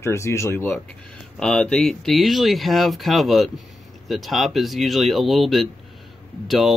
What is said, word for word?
usually look. Uh, they they usually have kind of a, the top is usually a little bit dull.